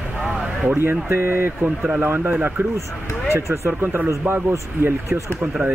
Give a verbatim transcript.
Oriente contra la Banda de la Cruz, Checho Store contra los Vagos y el Kiosco contra